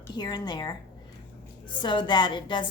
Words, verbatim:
here and there so that it doesn't